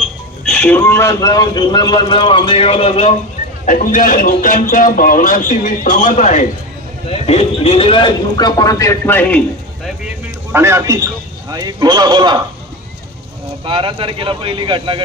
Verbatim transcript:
शिरूरला जाऊ, जुन्नरला जाऊ, आंबेगावला जाऊ, त्या लोकांच्या भावनाशी मी सहमत आहे. हे गेलेला जीव का परत येत नाही. आणि अतिशय बोला बोला बारा तारखेला पहिली घटना